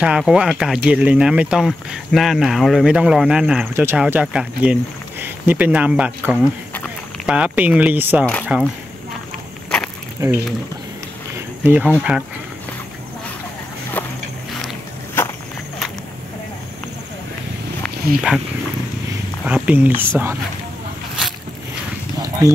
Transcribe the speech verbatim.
เช้าเขาว่าอากาศเย็นเลยนะไม่ต้องหน้าหนาวเลยไม่ต้องรอหน้าหนาวเช้าๆจะอากาศเย็นนี่เป็นนามบัตรของป๋าปิงรีสอร์ทเขาเออนี่ห้องพักห้องพักป๋าปิงรีสอร์ท